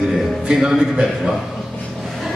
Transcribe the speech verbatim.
Finalmente mycket bättre, va?